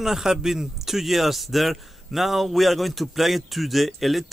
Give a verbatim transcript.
I have been two years there. Now we are going to plug it to the electric